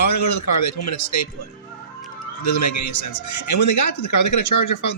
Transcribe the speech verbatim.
I want to go to the car. They told me to stay put. It doesn't make any sense. And when they got to the car, they could have charged their phone.